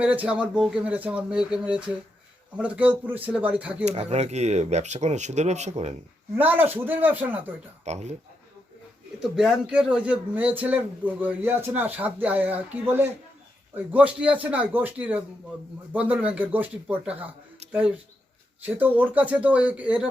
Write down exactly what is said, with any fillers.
মেরেছে, আমার বউকে মেরেছে, আমার মেয়েকে মেরেছে। আমরা তো কেউ পুরুষ ছেলে বাড়ি থাকিও না। আপনারা কি ব্যবসা করেন, সুদের ব্যবসা করেন? না না, সুদের ব্যবসা না তো এটা। তাহলে তো ব্যাংকের ওই যে মেয়ে ছেলের ইয়ে আছে না, সাত কি বলে ওই গোষ্ঠী আছে না, ওই গোষ্ঠীর বন্ধন ব্যাংকের গোষ্ঠীর পর টাকা, তাই সে তো ওর কাছে তো এর